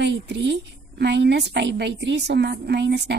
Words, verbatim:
by three minus five by three, so minus